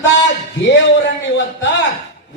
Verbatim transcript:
ದೇವರನ್ನ ಇವತ್ತ